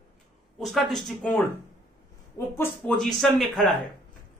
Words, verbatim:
उसका दृष्टिकोण, वो कुछ पोजीशन में खड़ा है,